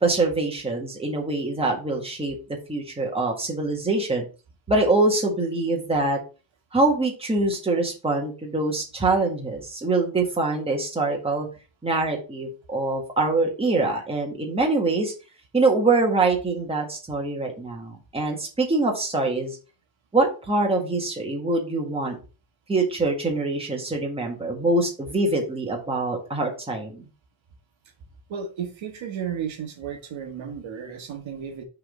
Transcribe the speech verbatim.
preservations in a way that will shape the future of civilization. But I also believe that how we choose to respond to those challenges will define the historical narrative of our era. And in many ways, you know, we're writing that story right now. And speaking of stories, what part of history would you want future generations to remember most vividly about our time? Well, if future generations were to remember something vivid